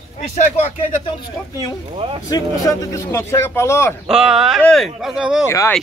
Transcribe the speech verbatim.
E chegou aqui, ainda tem um descontinho. cinco por cento de desconto. Chega pra loja. Ah, ei, faz a volta.